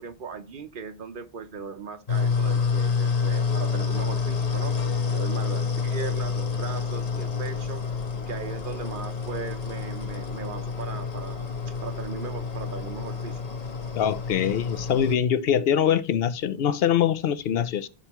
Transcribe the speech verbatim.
tiempo allí, que es donde pues le doy más a eso de que para tener un mejor físico, ¿no? Le doy más a las piernas, los brazos y el pecho, que ahí es donde más pues me, me, me baso para, para, para tener mi mejor, para tener un mejor físico. Ok, está muy bien. Yo fíjate, yo no voy al gimnasio, no sé, no me gustan los gimnasios.